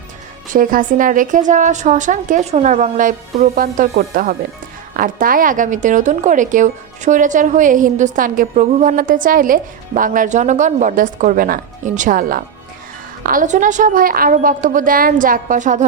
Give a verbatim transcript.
শেখ হাসিনার রেখে যাওয়া শ্মশানকে সোনার বাংলায় রূপান্তর করতে হবে। আর তাই আগামীতে নতুন করে কেউ স্বৈরাচার হয়ে হিন্দুস্তানকে প্রভু বানাতে চাইলে বাংলার জনগণ বরদাস্ত করবে না ইনশাআল্লাহ। আলোচনা সভায় আরও বক্তব্য দেন জাগপা সাধারণ